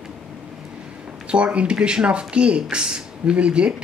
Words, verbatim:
For integration of kx, we will get